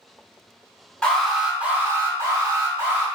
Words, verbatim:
(no speech)